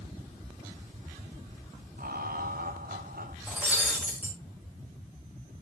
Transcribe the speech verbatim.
(no speech)